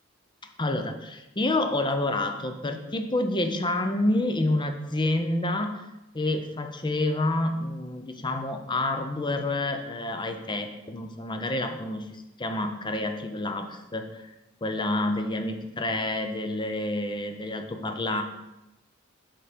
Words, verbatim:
Allora, io ho lavorato per tipo dieci anni in un'azienda che faceva, mhmm, diciamo hardware, ehm, high tech, non so, magari la conosci, si chiama Creative Labs, quella degli M P tre, delle degli altoparlanti.